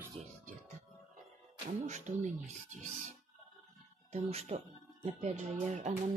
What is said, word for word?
здесь где-то. А может, он и не здесь. Потому что, опять же, я, она